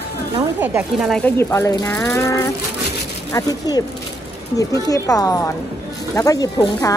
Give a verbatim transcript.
น้องเพจอยากกินอะไรก็หยิบเอาเลยนะอาทิตย์หยิบหยิบที่คีบก่อนแล้วก็หยิบถุงค่ะ